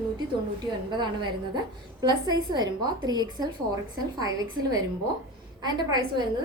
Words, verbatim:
നൂറ്റി തൊണ്ണൂറ്റി ഒൻപതാണ് വരുന്നത്. പ്ലസ് സൈസ് വരുമ്പോൾ three X L four X L five X L വരുമ്പോൾ അതിൻ്റെ പ്രൈസ് വരുന്നത്